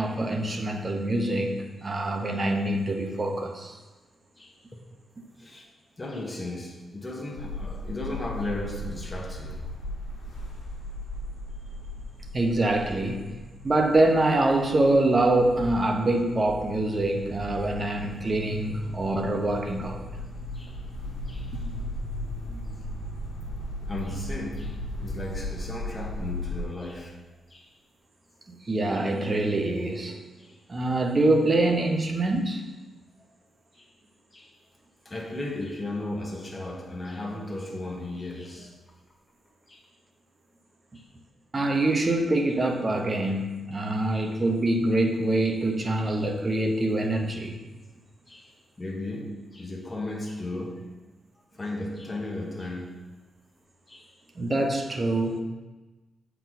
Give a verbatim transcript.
of uh, instrumental music uh, when I need to be focused. That makes sense. It doesn't. Uh, it doesn't have lyrics to distract you. Exactly. But then I also love uh, upbeat pop music uh, when I'm cleaning or working out. I'm the same. It's like a soundtrack into your life. Yeah, it really is. Uh, do you play any instruments? I played the piano as a child, and I haven't touched one in years. Uh, you should pick it up again. Uh, it would be a great way to channel the creative energy. Maybe it's a comment though. Find the finding the time. That's true.